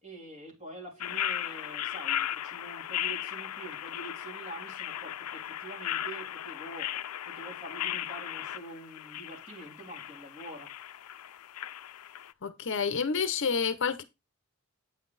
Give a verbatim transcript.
e poi alla fine, sai, facevo un po' di lezioni qui, un po' di lezioni là, mi sono accorto che effettivamente potevo, potevo farlo diventare non solo un divertimento ma anche un lavoro. Ok, e invece qualche